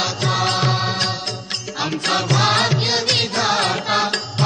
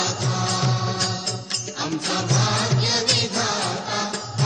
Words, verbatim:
आमचा भाग्य विधाता